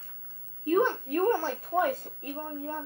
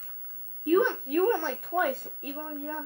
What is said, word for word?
You went, you went like twice, even though you have